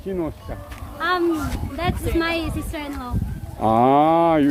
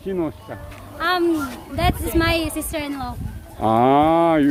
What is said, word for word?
Sino siya? Um, that's my sister-in-law. Ah,